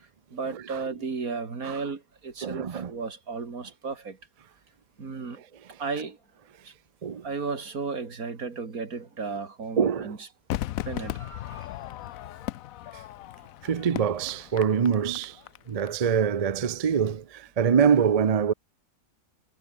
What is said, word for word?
but uh, the uh, vinyl itself was almost perfect. Mm, I I was so excited to get it uh, home and spin it. fifty bucks for rumors. That's a that's a steal. I remember when I was